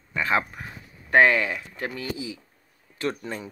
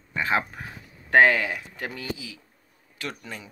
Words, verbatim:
นะครับแต่จะมีอีกจุดหนึ่ง